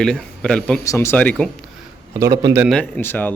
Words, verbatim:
ഒരല്പം സംസാരിക്കും. അതോടൊപ്പം തന്നെ ഇൻഷാ